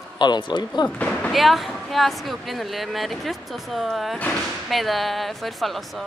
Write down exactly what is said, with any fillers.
A-landslaget på det? Ja, jeg skulle opprinnelig med rekrutt, og så ble det forfall, og så